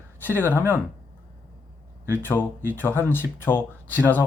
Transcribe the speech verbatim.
실행을 하면 일 초, 이 초, 한 십 초 지나서